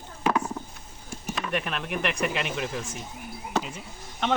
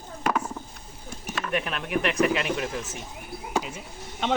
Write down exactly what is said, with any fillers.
দেখেন আমি কিন্তু এক সাইড কাটিং করে ফেলছি, এই যে আমার